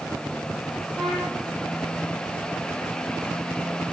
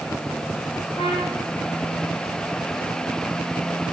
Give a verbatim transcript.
(no speech)